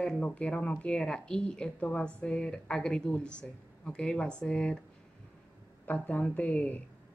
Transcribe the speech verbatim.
lo quiera o no quiera, y esto va a ser agridulce, ¿ok? Va a ser bastante